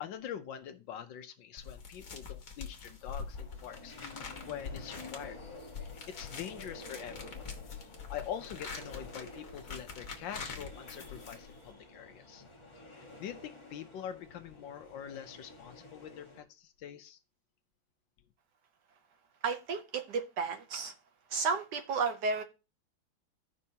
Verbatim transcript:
Another one that bothers me is when people don't leash their dogs in parks when it's required. It's dangerous for everyone. I also get annoyed by people who let their cats roam unsupervised in public areas. Do you think people are becoming more or less responsible with their pets these days? I think it depends. Some people are very